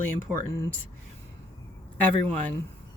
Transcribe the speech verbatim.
really important. Everyone